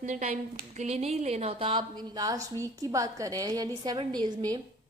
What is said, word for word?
इतने टाइम के लिए नहीं लेना होता, आप लास्ट वीक की बात कर रहे हैं, यानी सेवन डेज में